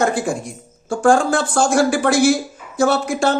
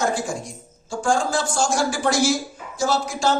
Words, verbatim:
करके करिए। तो प्रारंभ में आप सात घंटे पढ़िए, जब आपके टाइम